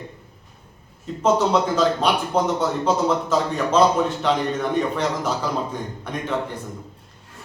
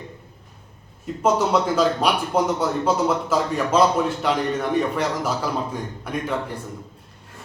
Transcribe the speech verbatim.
ಇಪ್ಪತ್ತೊಂಬತ್ತನೇ ತಾರೀಕು ಮಾರ್ಚ್ ಇಪ್ಪತ್ತೊಂಬತ್ತು ಇಪ್ಪತ್ತೊಂಬತ್ತು ತಾರೀಕು ಹೆಬ್ಬಾಳ ಪೊಲೀಸ್ ಠಾಣೆಯಲ್ಲಿ ನಾನು ಎಫ್ ಐ ಆರ್ ಅನ್ನು ದಾಖಲು ಮಾಡ್ತೀನಿ ಹನಿ ಟ್ರ್ಯಾಪ್ ಕೇಸನ್ನು.